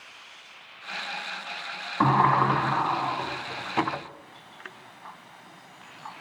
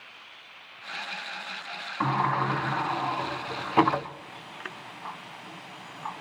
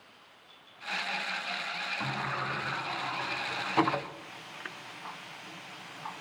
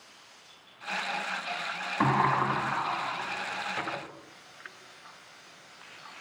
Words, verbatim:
(no speech)